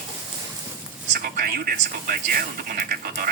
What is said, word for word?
sekop kayu dan sekop baja untuk mengangkat kotoran